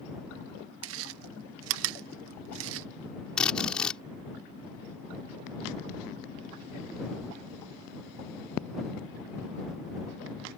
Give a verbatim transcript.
(no speech)